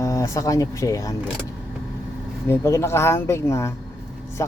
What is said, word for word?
uh, sa kanya po siya i-handbrake. Then pag naka-handbrake na, sa